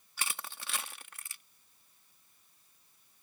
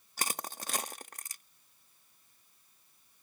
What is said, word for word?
(no speech)